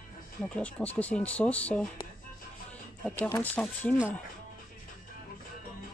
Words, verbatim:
Donc là je pense que c'est une sauce à quarante centimes.